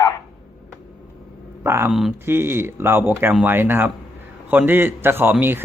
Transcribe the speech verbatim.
ตามที่เราโปรแกรมไว้นะครับคนที่จะขอมี